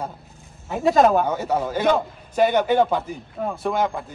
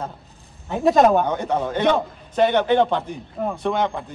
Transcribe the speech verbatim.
哎，你再来话。我一大路，一个，即係一個一個 party，所謂 party。